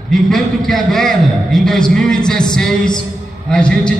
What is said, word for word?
Enquanto que agora, em dois mil e dezesseis, a gente